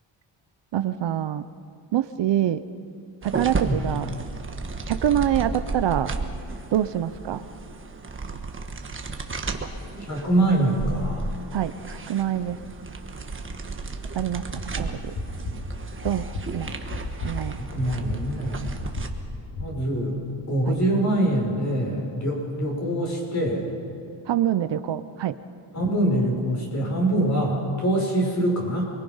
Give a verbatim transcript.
マサさん、もし宝くじがひゃくまん円当たったらどうしますか？ひゃくまん円か。はい、ひゃくまん円です。当たりました、宝くじ。どうしますか？ひゃくまん円ね。まずはい。ごじゅうまん円で旅、旅行して、半分で旅行。はい。半分で旅行して、半分は投資するかな。